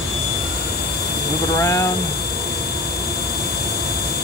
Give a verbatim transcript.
Move it around.